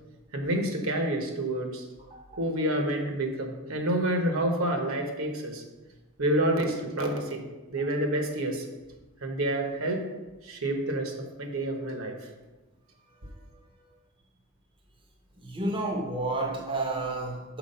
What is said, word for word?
and wings to carry us towards who we are meant to become. And no matter how far life takes us, we will always keep promising they were the best years and they have helped shape the rest of my day of my life. You know what? Uh,